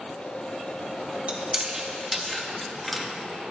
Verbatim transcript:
(no speech)